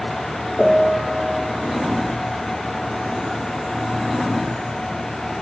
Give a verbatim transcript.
(no speech)